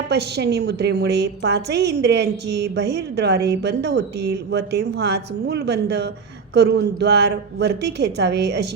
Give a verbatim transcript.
पश्चनी मुद्रेमुळे पाचही इंद्रियांची बहिर्द्वारे बंद होतील व तेव्हाच मूलबंद करून द्वार वरती खेचावे अशी